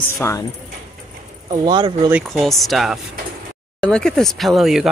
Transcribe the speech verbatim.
It's fun. A lot of really cool stuff. And look at this pillow you got.